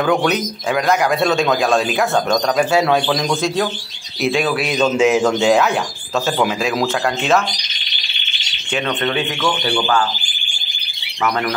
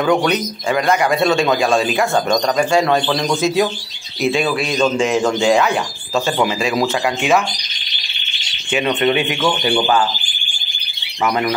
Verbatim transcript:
Brócoli, es verdad que a veces lo tengo aquí al lado de mi casa, pero otras veces no hay por ningún sitio y tengo que ir donde, donde haya. Entonces pues me traigo mucha cantidad, lleno frigorífico, tengo para más o menos una